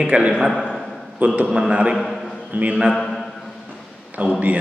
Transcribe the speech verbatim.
Ini kalimat untuk menarik minat audiens.